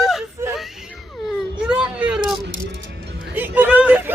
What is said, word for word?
İnanmıyorum. İnanmıyorum.